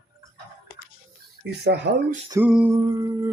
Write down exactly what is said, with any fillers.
It's a house tour.